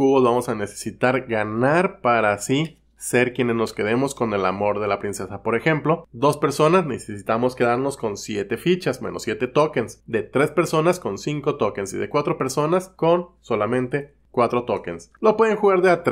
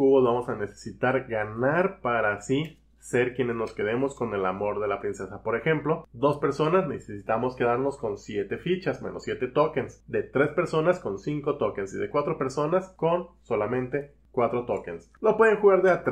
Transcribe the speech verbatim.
vamos a necesitar ganar para así ser quienes nos quedemos con el amor de la princesa. Por ejemplo, dos personas necesitamos quedarnos con siete fichas menos siete tokens, de tres personas con cinco tokens y de cuatro personas con solamente cuatro tokens. Lo pueden jugar de a tres.